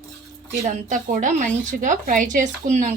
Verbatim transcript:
ఇదంతా కూడా మంచిగా ఫ్రై చేసుకున్నాం